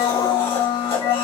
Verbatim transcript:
(no speech)